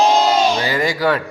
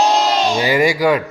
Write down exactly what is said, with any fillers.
Very good.